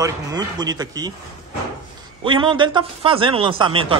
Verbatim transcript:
Muito bonito aqui. O irmão dele tá fazendo um lançamento agora.